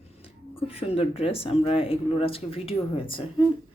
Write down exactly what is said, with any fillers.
খুব সুন্দর ড্রেস, আমরা এগুলোর আজকে ভিডিও হয়েছে। হ্যাঁ,